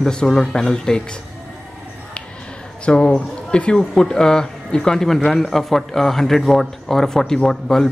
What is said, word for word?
the solar panel takes. So if you put a, you can't even run a one hundred watt or a forty watt bulb